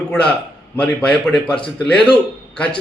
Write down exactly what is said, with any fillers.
కూడా మరి భయపడే పరిస్థితి లేదు.